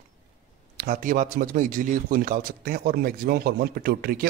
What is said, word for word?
आती है बात समझ में, इजीली इसको निकाल सकते हैं। और मैक्सिमम हार्मोन पिट्यूटरी के